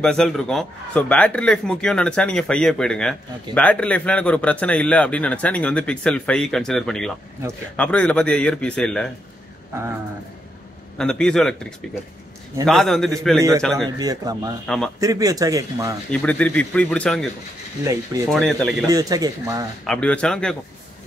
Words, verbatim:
Bessel இருக்கும். So battery life முக்கியம் நினைச்சா நீங்க ஃபைவ் ஏ போயிடுங்க. பேட்டரி லைஃப்ல எனக்கு ஒரு பிரச்சனை இல்ல அப்படின்னு நினைச்சா நீங்க வந்து பிக்சல் ஃபைவ் கன்சிடர் பண்ணிக்கலாம். அப்புறம் இதுல பாத்தீங்க இயர் பீஸே இல்ல, அந்த பீசோ எலக்ட்ரிக் ஸ்பீக்கர் காதை வந்து டிஸ்பிளேல இங்க வச்சாங்க இப்படி கேட்கலாமா? ஆமா, திருப்பி வச்சா கேக்குமா? இப்படி திருப்பி இப்படி பிடிச்சாலும் கேக்கும். இல்ல இப்படி போனே தலைக்கல இப்படி வச்சா கேக்குமா? அப்படி வச்சாலும் கேக்கும்.